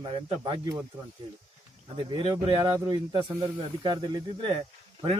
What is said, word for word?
ನಾವೆಂತ ಭಾಗ್ಯವಂತರು ಅಂತ ಹೇಳಿ. ಅದೇ ಬೇರೆಯೊಬ್ಬರು ಯಾರಾದರೂ ಇಂಥ ಸಂದರ್ಭದಲ್ಲಿ ಅಧಿಕಾರದಲ್ಲಿ ಇದ್ದಿದ್ರೆ ಪರಿಣಾಮ